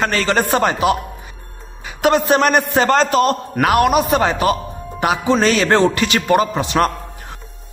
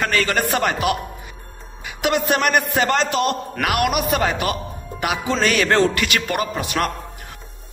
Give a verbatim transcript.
ନେଇଗଲେ ସେବାୟତ। ତେବେ ସେମାନେ ସେବାୟତ ନା ଅଣସେବାୟତ, ତାକୁ ନେଇ ଏବେ ଉଠିଛି ବଡ଼ ପ୍ରଶ୍ନ।